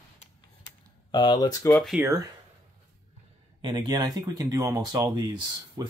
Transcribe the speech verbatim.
Uh, let's go up here. And again, I think we can do almost all these with